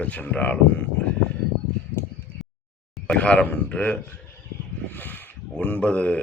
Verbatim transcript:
சென்றாலும் பரிகாரம் என்று ஒன்பது